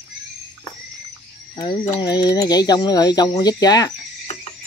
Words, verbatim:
Ừ, con này nó chạy trong nó rồi trong con vít giá.